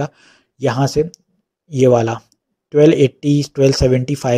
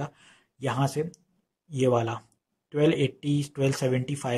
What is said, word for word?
यहाँ से ये वाला twelve eighty twelve seventy five